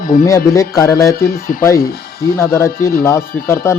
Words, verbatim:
भूमी अभिलेख कार्यालयातील शिपाई तीन हजाराची लाच स्वीकारताना